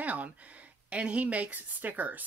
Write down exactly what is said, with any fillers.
town, and he makes stickers.